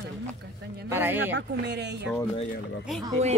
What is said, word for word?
Para ella. Va a comer ella. Solo ella le va a comer.